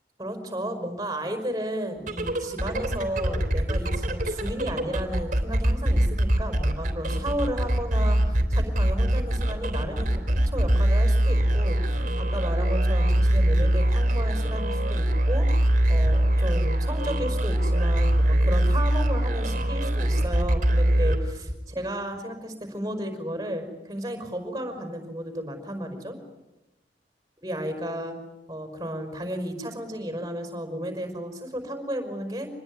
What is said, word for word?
그렇죠. 뭔가 아이들은 이 집안에서 내가 이 집의 주인이 아니라는 생각이 항상 있으니까 뭔가 그런 샤워를 하거나 자기 방에 혼자 있는 시간이 나름의 도피처 역할을 할 수도 있고 아까 말한 것처럼 자신의 매력에 확보할 시간일 수도 있고 어, 좀 성적일 수도 있지만 뭔가 그런 탐험을 하는 시기일 수도 있어요. 근데 그게 제가 생각했을 때 부모들이 그거를 굉장히 거부감을 갖는 부모들도 많단 말이죠. 우리 아이가 어, 그런 당연히 이 차 성징이 일어나면서 몸에 대해서 스스로 탐구해 보는 게